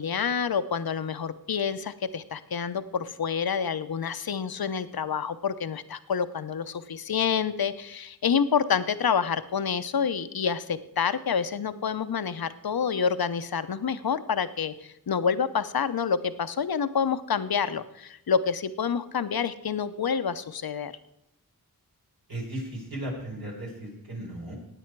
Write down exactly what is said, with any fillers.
o cuando a lo mejor piensas que te estás quedando por fuera de algún ascenso en el trabajo porque no estás colocando lo suficiente. Es importante trabajar con eso y, y aceptar que a veces no podemos manejar todo y organizarnos mejor para que no vuelva a pasar, ¿no? Lo que pasó ya no podemos cambiarlo. Lo que sí podemos cambiar es que no vuelva a suceder. Es difícil aprender a decir que no.